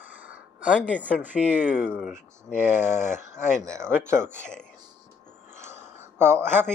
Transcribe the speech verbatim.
I get confused. Yeah, I know. It's okay. Well, happy